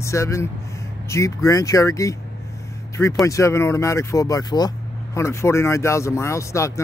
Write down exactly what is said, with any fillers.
seven Jeep Grand Cherokee, three point seven automatic four by four, one hundred forty-nine thousand miles, stock